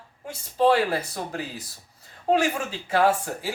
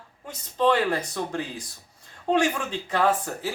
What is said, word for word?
um spoiler sobre isso. O livro de caça, ele